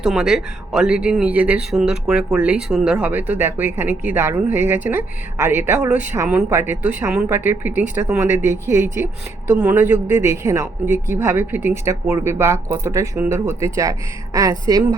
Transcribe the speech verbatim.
তোমাদের অলরেডি নিজেদের সুন্দর করে করলেই সুন্দর হবে। তো দেখো এখানে কি দারুণ হয়ে গেছে না। আর এটা হলো সামন পাটের, তো সামন পাটের ফিটিংসটা তোমাদের দেখিয়েছি, তো মনোযোগ দিয়ে দেখে নাও যে কিভাবে ফিটিংসটা করবে বা কতটা সুন্দর হতে চায়। হ্যাঁ সেম